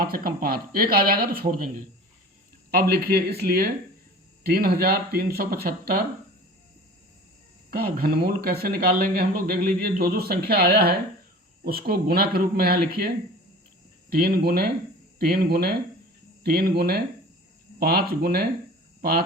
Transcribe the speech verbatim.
पाँच से कम पाँच, एक आ जाएगा तो छोड़ देंगे। अब लिखिए, इसलिए तीन हजार तीन सौ पचहत्तर का घनमूल कैसे निकाल लेंगे हम लोग, देख लीजिए। जो जो संख्या आया है उसको गुना के रूप में यहाँ लिखिए, तीन गुने तीन गुने तीन गुने पाँच गुने